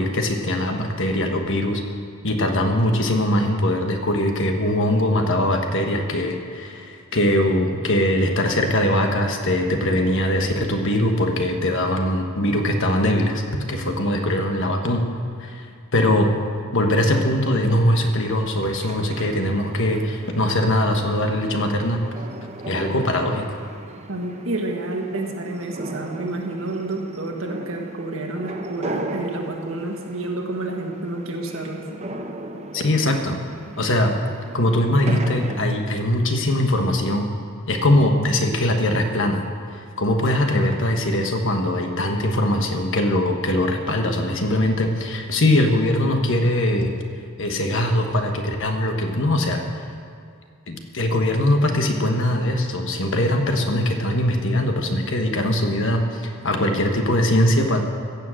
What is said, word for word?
que existían las bacterias, los virus, y tardamos muchísimo más en poder descubrir que un hongo mataba bacterias, que, que, que el estar cerca de vacas te, te prevenía de ciertos virus porque te daban virus que estaban débiles, que fue como descubrieron la vacuna. Pero volver a ese punto de no, eso es peligroso, eso no sé qué, tenemos que no hacer nada, solo darle leche materna, es algo paradójico. Y real pensar en eso, o sea, me imagino un doctor de los que descubrieron la cura de las vacunas viendo cómo la gente no quiere usarlas. Sí, exacto. O sea, como tú misma dijiste, hay, hay muchísima información. Es como decir que la Tierra es plana. ¿Cómo puedes atreverte a decir eso cuando hay tanta información que lo, que lo respalda? O sea, no es simplemente, sí, el gobierno nos quiere eh, cegados para que creamos lo que... No, o sea, el gobierno no participó en nada de esto. Siempre eran personas que estaban investigando, personas que dedicaron su vida a cualquier tipo de ciencia para